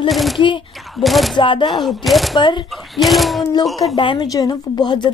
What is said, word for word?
मतलब इनकी बहुत ज़्यादा होती है, पर ये लोग उन लोग का डैमेज जो है ना वो बहुत ज़्यादा